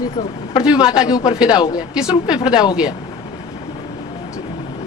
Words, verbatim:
पृथ्वी माता के ऊपर फिदा हो गया। किस रूप में फिदा हो गया?